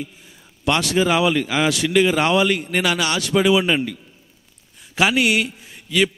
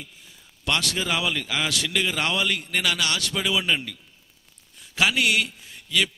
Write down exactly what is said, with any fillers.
Pass గారు రావాలి, షిండే గారు రావాలి నేను అని ఆశపడేవాడిని అండి. కానీ